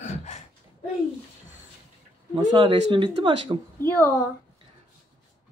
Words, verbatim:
Masal resmi bitti mi aşkım? Yok.